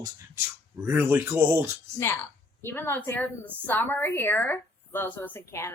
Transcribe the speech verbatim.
It's really cold. Now, even though it's here in the summer here, those of us in Canada,